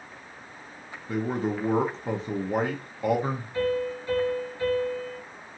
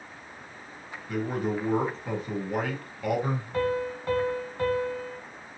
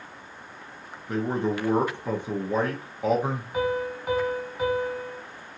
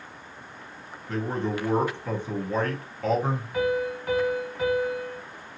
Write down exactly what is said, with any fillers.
They were the work of the White Auburn